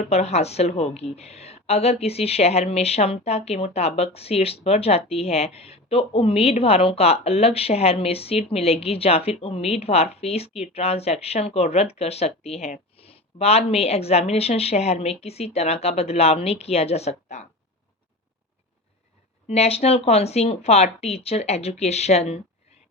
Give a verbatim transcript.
पर हासिल होगी। अगर किसी शहर में क्षमता के मुताबिक सीट्स भर जाती है तो उम्मीदवारों का अलग शहर में सीट मिलेगी या फिर उम्मीदवार फीस की ट्रांजैक्शन को रद्द कर सकती है। बाद में एग्जामिनेशन शहर में किसी तरह का बदलाव नहीं किया जा सकता। National council for teacher education